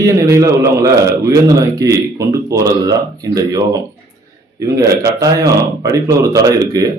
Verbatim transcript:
பெரிய நிலையில் உள்ளவங்கள உயர்நிலைக்கு கொண்டு போகிறது தான் இந்த யோகம். இவங்க கட்டாயம் படிப்பில் ஒரு தடை இருக்குது,